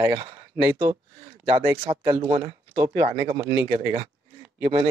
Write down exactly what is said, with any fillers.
आएगा, नहीं तो ज़्यादा एक साथ कर लूँगा ना तो फिर आने का मन नहीं करेगा। ये मैंने